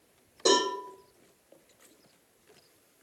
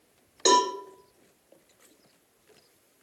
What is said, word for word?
(no speech)